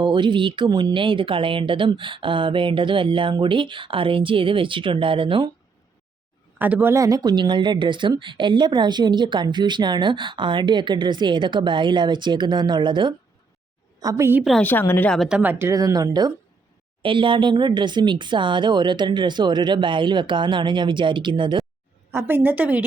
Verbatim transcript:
ഒരു വീക്ക് മുന്നേ ഇത് കളയേണ്ടതും വേണ്ടതും എല്ലാം കൂടി അറേഞ്ച് ചെയ്ത് വെച്ചിട്ടുണ്ടായിരുന്നു. അതുപോലെ തന്നെ കുഞ്ഞുങ്ങളുടെ ഡ്രസ്സും എല്ലാ പ്രാവശ്യവും എനിക്ക് കൺഫ്യൂഷനാണ് ആരുടെയൊക്കെ ഡ്രസ്സ് ഏതൊക്കെ ബാഗിലാണ് വെച്ചേക്കുന്നതെന്നുള്ളത്. അപ്പോൾ ഈ പ്രാവശ്യം അങ്ങനൊരു അബദ്ധം പറ്റരുതെന്നുണ്ട്. എല്ലാവരുടെയും കൂടെ ഡ്രസ്സ് മിക്സ് ആകാതെ ഓരോരുത്തരുടെ ഡ്രസ്സ് ഓരോരോ ബാഗിൽ വെക്കാമെന്നാണ് ഞാൻ വിചാരിക്കുന്നത്. അപ്പോൾ ഇന്നത്തെ വീഡിയോ